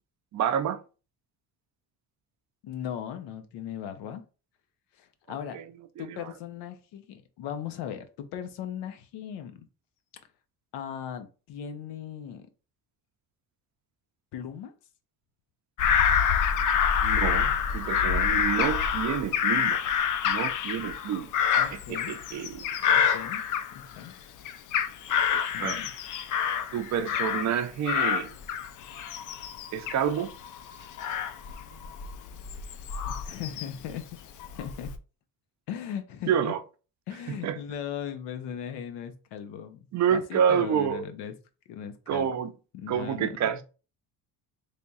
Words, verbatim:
Barba. No, no tiene barba. Ok, Ahora, no tu tiene barba. personaje, vamos a ver, tu personaje ah, tiene plumas. No, mi personaje no tiene plumas. No tiene plumas. Ok, ok, ok. Bueno, ¿tu personaje es calvo? ¿Sí o no? No, mi personaje no es calvo. No es Casi, pero no, calvo. no es, no es calvo. ¿Cómo, cómo No, que no. casi?